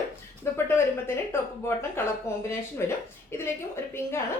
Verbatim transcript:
ദുപ്പട്ട വരുമ്പോഴത്തേന് top bottom colour combination വരും. ഇതിലേക്കും ഒരു പിങ്കാണ്